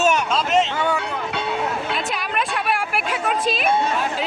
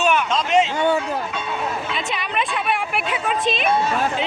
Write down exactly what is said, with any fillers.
আচ্ছা আমরা সবাই অপেক্ষা করছি